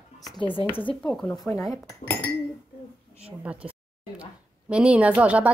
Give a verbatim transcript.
Uns trezentos e pouco, não foi na época? Deixa eu bater. Meninas, ó, já bati.